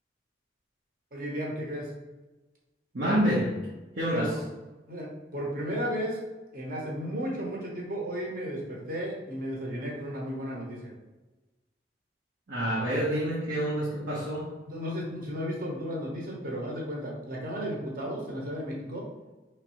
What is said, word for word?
Oye, Iriam, ¿qué crees? Mande, ¿qué Bueno, ondas? eh, por primera vez en hace mucho, mucho tiempo, hoy me desperté y me desayuné con una muy buena noticia. A ver, dime qué ondas, qué pasó. No, no sé si no has visto tú las noticias, pero haz de cuenta, la Cámara de Diputados en la Ciudad de México